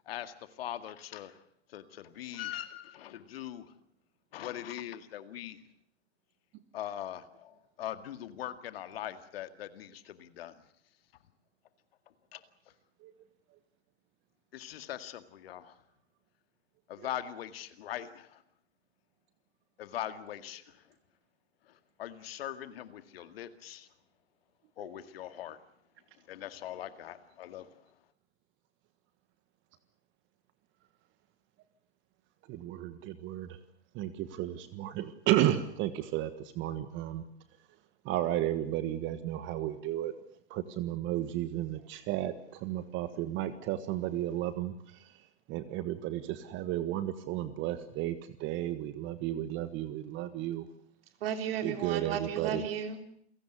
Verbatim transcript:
ask the Father to, to, to be, to do what it is that we uh, uh, do the work in our life that, that needs to be done. It's just that simple, y'all. Evaluation, right? Evaluation. Are you serving him with your lips or with your heart? And that's all I got. I love you. Good word, good word. Thank you for this morning. Thank you for that this morning. Um, all right, everybody, you guys know how we do it. Put some emojis in the chat. Come up off your mic. Tell somebody you love them. And everybody just have a wonderful and blessed day today. We love you. We love you. We love you. Love you, everyone. Good, love you. Love you.